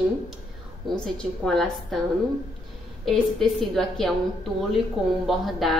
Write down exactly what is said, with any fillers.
um cetim com elastano. Esse tecido aqui é um tule com um bordado